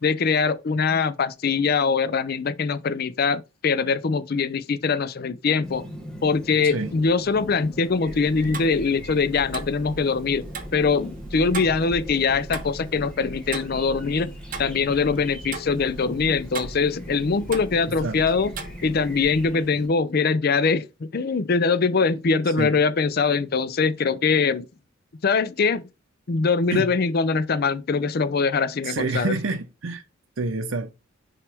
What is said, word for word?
de crear una pastilla o herramienta que nos permita perder, como tú bien dijiste, la noción del tiempo. Porque Sí. yo solo planteé, como tú bien dijiste, el hecho de ya no tenemos que dormir, pero estoy olvidando de que ya estas cosas que nos permiten no dormir, también uno de los beneficios del dormir. Entonces, el músculo queda Exacto. atrofiado y también yo que tengo ojeras ya de, de tanto tiempo despierto, no lo Sí. había pensado. Entonces, creo que, ¿sabes qué? Dormir de vez en cuando no está mal. Creo que se lo puedo dejar así mejor, Sí. ¿sabes? Sí, exacto.